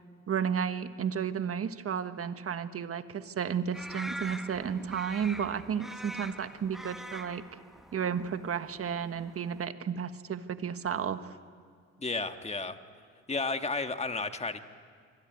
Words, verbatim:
running I enjoy the most rather than trying to do like a certain distance in a certain time. But I think sometimes that can be good for like your own progression and being a bit competitive with yourself. Yeah, yeah, yeah. I, I, I don't know. I try to